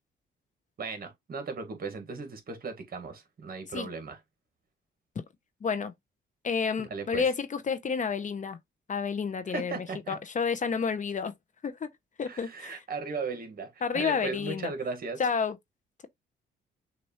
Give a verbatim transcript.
Bueno, no te preocupes, entonces después platicamos, no hay Sí, problema. bueno, em, Dale me olvidé pues. decir que ustedes tienen a Belinda. A Belinda tienen en México. Yo de ella no me olvido. Arriba Belinda. Dale Arriba pues, muchas Belinda. gracias. Chao.